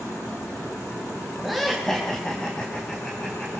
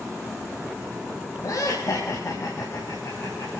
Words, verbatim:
(no speech)